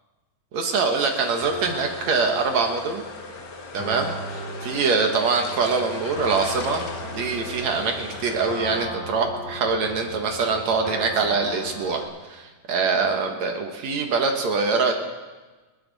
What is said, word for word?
بص هقول لك انا زرت هناك اربع مدن. تمام. في طبعا كوالالمبور العاصمه دي فيها اماكن كتير قوي يعني تتراح. حاول ان انت مثلا تقعد هناك على الاقل اسبوع. آه، ب- وفي بلد صغيره